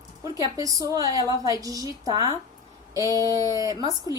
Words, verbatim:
Porque a pessoa, ela vai digitar é, masculino